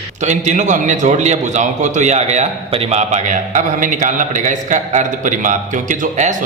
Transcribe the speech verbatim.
तो इन तीनों को हमने जोड़ लिया भुजाओं को, तो यह आ गया परिमाप आ गया। अब हमें निकालना पड़ेगा इसका अर्ध परिमाप, क्योंकि जो एस